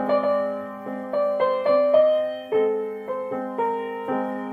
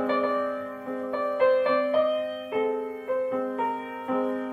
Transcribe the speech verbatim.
(no speech)